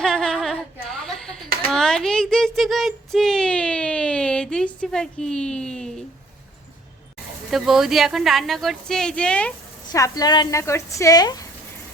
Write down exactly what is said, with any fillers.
অনেক দুষ্টু করছে দুষ্টু পাখি। তো বৌদি এখন রান্না করছে, এই যে শাপলা রান্না করছে।